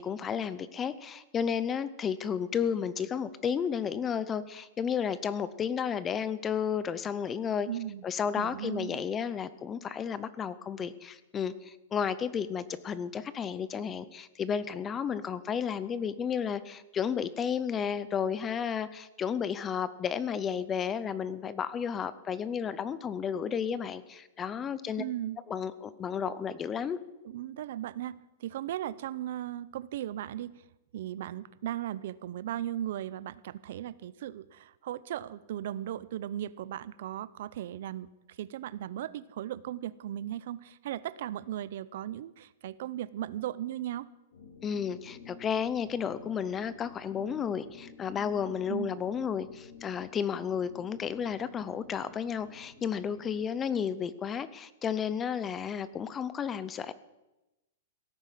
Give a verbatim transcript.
cũng phải làm việc khác, cho nên á thì thường trưa mình chỉ có một tiếng để nghỉ ngơi thôi. Giống như là trong một tiếng đó là để ăn trưa rồi xong nghỉ ngơi, Ừm, rồi sau đó khi mà hiểu. dậy á là cũng phải là bắt đầu công việc. Ừm, ngoài cái việc mà chụp hình cho khách hàng đi chẳng hạn, thì bên cạnh đó mình còn phải làm cái việc giống như là chuẩn bị tem nè, rồi ha, chuẩn bị hộp để mà giày về á là mình phải bỏ vô hộp và giống như là đóng thùng để gửi đi á bạn. Đó, cho nên Ừm. nó bận, ừm, bận rộn là dữ lắm. Cũng rất là bận ha. Thì không biết là trong, ơ, công ty của bạn đi, thì bạn đang làm việc cùng với bao nhiêu người và bạn cảm thấy là cái sự hỗ trợ từ đồng đội, từ đồng nghiệp của bạn có có thể làm khiến cho bạn giảm bớt đi khối lượng công việc của mình hay không? Hay là tất cả mọi người đều có những cái công việc bận rộn như nhau? Ừm, thật ra á nha, cái đội của mình á có khoảng bốn người, ờ, bao gồm mình luôn Ừm. là bốn người. Ờ, thì mọi người cũng, kiểu là, rất là hỗ trợ với nhau, nhưng mà đôi khi á nó nhiều việc quá, cho nên á là á hả cũng không có làm xuể